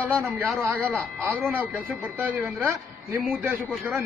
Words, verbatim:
ನಮ್ಗೆ ಯಾರು ಆಗಲ್ಲ. ಆದ್ರೂ ನಾವು ಕೆಲಸಕ್ಕೆ ಬರ್ತಾ ಇದೀವಿ ಅಂದ್ರೆ ನಿಮ್ಮ ಉದ್ದೇಶಕ್ಕೋಸ್ಕರ